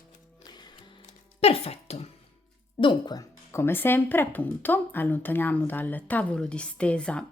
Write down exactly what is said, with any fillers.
Perfetto. Dunque, come sempre, appunto, allontaniamo dal tavolo distesa